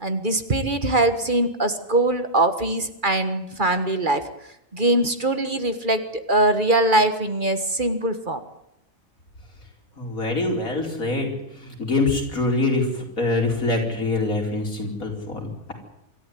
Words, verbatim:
And this spirit helps in a school, office, and family life. Games truly reflect a real life in a simple form. Very well said. Games truly ref- uh, reflect real life in simple form.